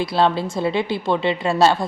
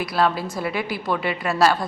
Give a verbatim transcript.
அப்படின்னு சொல்லிட்டு டீ போட்டுட்டு இருந்தேன்.